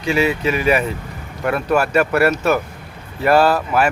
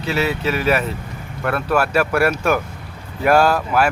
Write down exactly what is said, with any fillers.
केले केलेली आहे, परंतु अद्यापपर्यंत या माय